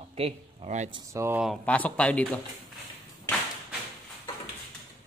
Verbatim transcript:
Okay, alright. So, pasok tayo dito.